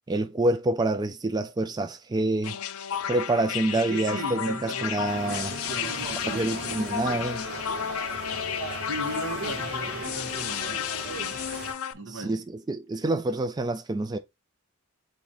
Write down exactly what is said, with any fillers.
el cuerpo para resistir las fuerzas G, preparación de habilidades técnicas para hacer utilidades. ¿No te Sí, parece? es, es que, es que las fuerzas G en las que uno se